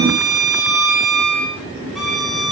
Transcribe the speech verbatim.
(no speech)